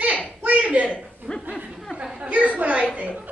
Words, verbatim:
Hey, wait a minute. Here's what I think.